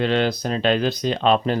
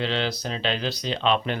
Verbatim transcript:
फिर सैनिटाइज़र से आपने